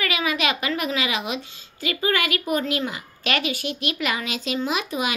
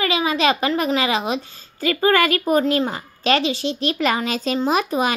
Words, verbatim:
व्हिडिओमध्ये आपण बघणार आहोत त्रिपुरारी पौर्णिमा, त्या दिवशी दीप लावण्याचे महत्त्व